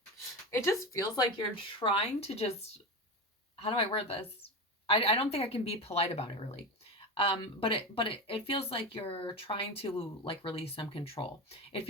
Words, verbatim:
It just feels like you're trying to just, how do I word this? I, I don't think I can be polite about it really. Um, but it, but it, it feels like you're trying to like release some control. It feels